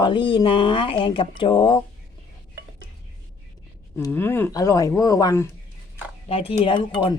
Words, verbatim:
อรี่นะแอนกับโจ๊กอืมอร่อยเวอร์วังได้ที่แล้วทุกคน